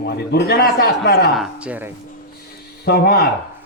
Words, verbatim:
दुर्जनाचा असणारा संहार